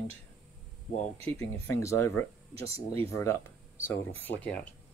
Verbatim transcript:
And while keeping your fingers over it, just lever it up so it'll flick out.